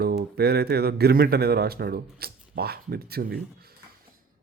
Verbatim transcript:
పేరైతే ఏదో గిర్మిట్ అనేది రాసినాడు. బా మిర్చి ఉంది.